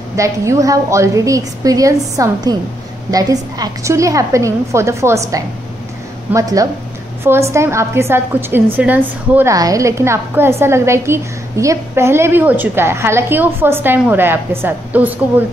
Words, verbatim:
that you have already experienced something that is actually happening for the first time. मतलब first time आपके साथ कुछ incidents हो रहा है, लेकिन आपको ऐसा लग रहा है कि ये पहले भी हो चुका है, हालांकि वो फर्स्ट टाइम हो रहा है आपके साथ, तो उसको बोलते